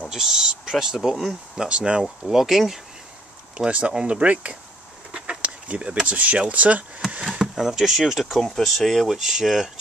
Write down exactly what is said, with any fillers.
I'll just press the button. That's now logging. Place that on the brick, give it a bit of shelter, and I've just used a compass here which uh,